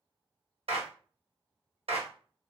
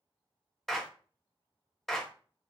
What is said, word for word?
(no speech)